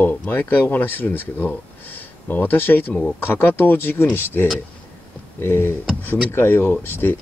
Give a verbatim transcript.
毎回お話しするんですけど、まあ、私はいつもかかとを軸にして、えー、踏み替えをして